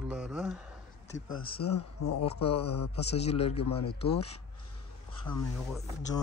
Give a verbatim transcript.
Ulara tepasi va orqa passajirlarga monitor, hamma yog'i joy.